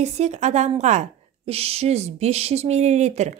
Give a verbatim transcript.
келсек адамға үш жүз бес жүз миллилитр